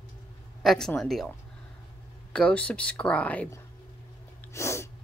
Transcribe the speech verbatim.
Excellent deal. Go subscribe.